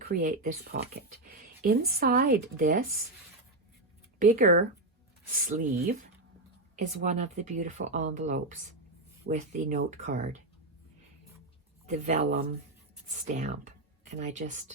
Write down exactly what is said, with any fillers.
create this pocket. Inside this bigger sleeve is one of the beautiful envelopes with the note card, the vellum stamp, and I just